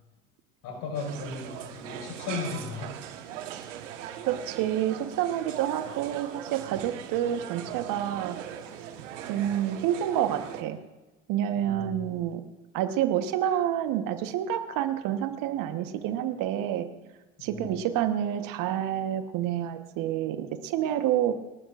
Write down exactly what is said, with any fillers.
아빠가 속상해. 그렇지. 속상하기도 하고 사실 가족들 전체가 음, 힘든 것 같아. 왜냐면 아직 뭐 심한 아주 심각한 그런 상태는 아니시긴 한데 지금 이 음. 시간을 잘 보내야지 이제 치매로